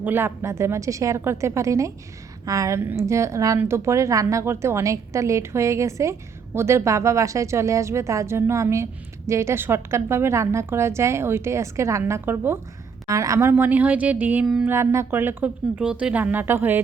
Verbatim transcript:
গুলো আপনাদের মাঝে শেয়ার করতে পারি নাই। আর দুপুরে রান্না করতে অনেকটা লেট হয়ে গেছে, ওদের বাবা বাসায় চলে আসবে, তার জন্য আমি যেটা শর্টকাটভাবে রান্না করা যায় ওইটাই আজকে রান্না করব। আর আমার মনে হয় যে ডিম রান্না করলে খুব দ্রুতই রান্নাটা হয়ে